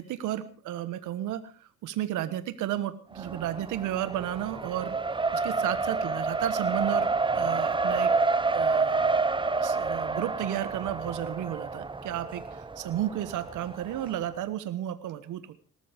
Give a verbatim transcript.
नैतिक और अ, मैं कहूँगा उसमें एक राजनैतिक कदम उठ राजनीतिक व्यवहार बनाना और उसके साथ-साथ लगातार संबंध और अ, अपना एक अ, स ग्रुप तैयार करना बहुत ज़रूरी हो जाता है कि आप एक समूह के साथ काम करें और लगातार वो समूह आपका मजबूत हो।